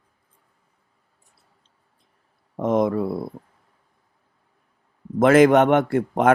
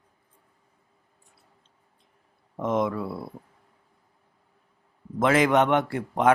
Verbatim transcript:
और बड़े बाबा के पार्क